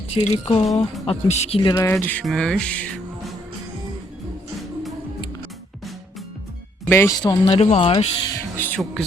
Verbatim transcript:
Çeliko altmış iki liraya düşmüş. beş tonları var. Çok güzel.